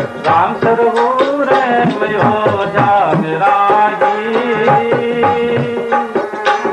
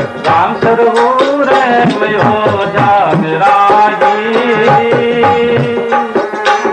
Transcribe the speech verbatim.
राम सरोवर में हो जागराजी।